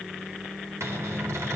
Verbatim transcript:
(no speech)